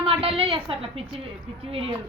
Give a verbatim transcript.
మాటలే చేస్తా అట్లా పిచ్చి పిచ్చి వీడియోలు.